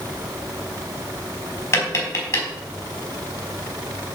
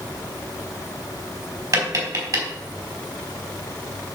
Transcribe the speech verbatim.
(no speech)